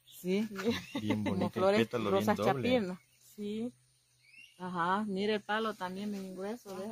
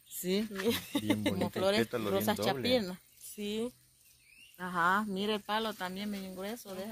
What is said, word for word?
Sí. Bien bonito. Como flores rosas chapinas. Sí. Ajá, mire el palo también bien grueso. ¿Ves?